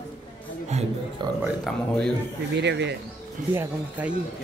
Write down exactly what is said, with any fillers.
Estamos jodidos. Mira, mira cómo está ahí.